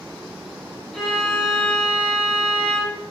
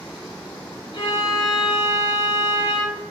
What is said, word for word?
(no speech)